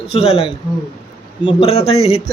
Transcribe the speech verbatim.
सुजायला लागले. मग परत आता हे